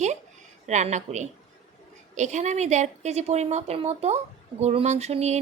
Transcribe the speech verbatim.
রান্না করি। এখানে আমি দেড় কেজি পরিমাপের মতো গরুর মাংস নিয়ে